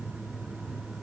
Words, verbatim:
(no speech)